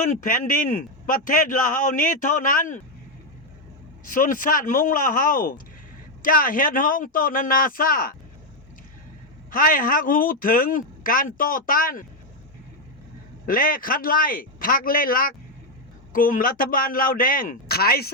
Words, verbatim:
แผ่นดินประเทศลาวนี้เท่านั้นสุนชาติมุงลาวจะเฮ็ดห้องโตนานาซาให้ฮักหูถึงการต่อต้านและขัดไล่พรรคเล่นลักกลุ่มรัฐบาลลาวแดงขาย